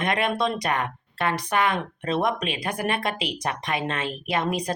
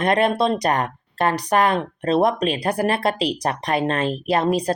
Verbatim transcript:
ให้เริ่มต้นจากการสร้างหรือว่าเปลี่ยนทัศนคติจากภายในอย่างมีส